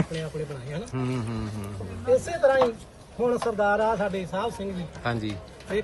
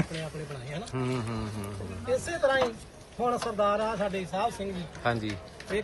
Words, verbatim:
ਆਪਣੇ ਆਪਣੇ ਬਣਾਏ ਹਨ। ਹੂੰ ਹੂੰ ਹੂੰ ਇਸੇ ਤਰ੍ਹਾਂ ਹੀ ਹੁਣ ਸਰਦਾਰ ਆ ਸਾਡੇ ਸਾਹਿਬ ਸਿੰਘ ਜੀ, ਹਾਂਜੀ